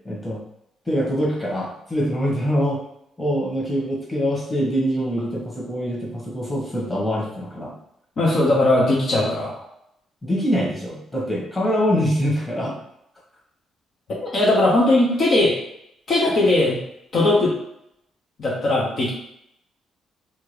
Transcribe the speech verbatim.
えっと、手が届くから、すべてのモニターの、のケーブルを付け直して、電源を入れて、パソコンを入れて、パソコンを操作すると思われてたのかな。まあそう、だからできちゃうから。できないでしょ。だってカメラオンにしてるんだから。いや、だから本当に手で、手だけで届くだったらでき